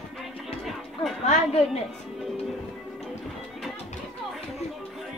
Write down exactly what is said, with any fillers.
Oh my goodness.